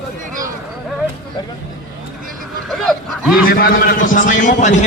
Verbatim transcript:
ఈ విభాగములకు సమయము